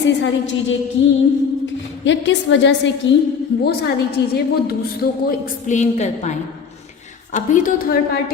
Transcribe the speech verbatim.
ऐसी सारी चीज़ें की या किस वजह से की, वो सारी चीज़ें वो दूसरों को एक्सप्लेन कर पाएँ। अभी तो थर्ड पार्टी